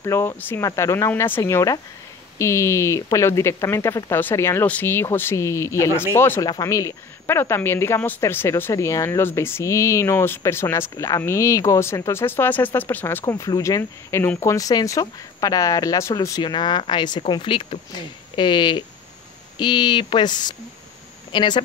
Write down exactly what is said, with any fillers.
ejemplo, si mataron a una señora, y pues los directamente afectados serían los hijos y, y el familia. esposo, la familia, pero también, digamos, terceros serían los vecinos, personas, amigos. Entonces todas estas personas confluyen en un consenso para dar la solución a, a ese conflicto. Sí. Eh, y pues en ese